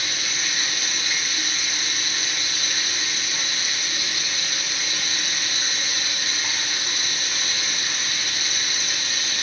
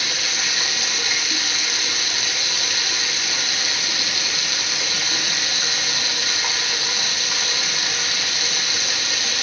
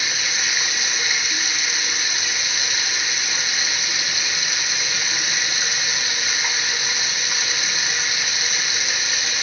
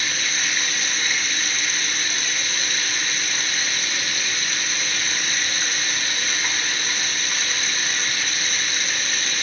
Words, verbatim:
(no speech)